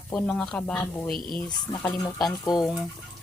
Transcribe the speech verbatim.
po mga kababoy is nakalimutan kong